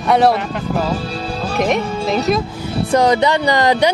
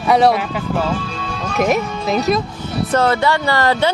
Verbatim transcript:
Alors, ok, thank you. So then, uh, then